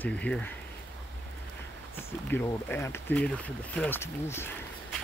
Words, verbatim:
to here. It's a good old amphitheater for the festivals.